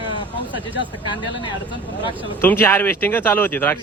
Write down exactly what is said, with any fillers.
पावसाची जास्त कांद्याला नाही अडचण, पण द्राक्षाला तुमची हार्वेस्टिंग चालू होती द्राक्ष